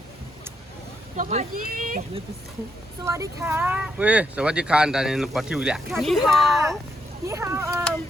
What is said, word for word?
สวัสดีสวัสดีค่ะเว้ยสวัสดีค่ะแต่ในปอทิวแหละค่ะนี่ฮาวนี่ฮาวเอ่อ